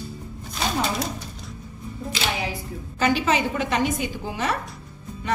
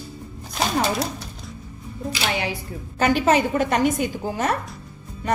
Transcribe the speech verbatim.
நான் ஒரு ரூபாய் ஐஸ் கியூப். கண்டிப்பா இது கூட தண்ணி சேர்த்துக்கோங்க.